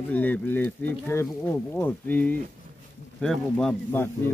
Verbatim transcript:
เลยเลยสิเพบโอ้โอ้สิเพบบับบัดนี่